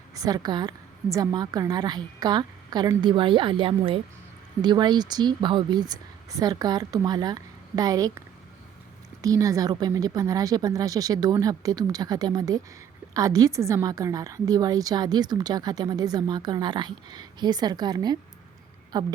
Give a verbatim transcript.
सरकार जमा करणार आहे. का? कारण दिवाळी आल्यामुळे दिवाळीची भाऊबीज सरकार तुम्हाला डायरेक्ट तीन हजार रुपये म्हणजे पंधराशे पंधराशे असे दोन हप्ते तुमच्या खात्यामध्ये आधीच जमा करणार. दिवाळीच्या आधीच तुमच्या खात्यामध्ये जमा करणार आहे. हे सरकारने